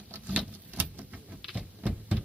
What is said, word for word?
(no speech)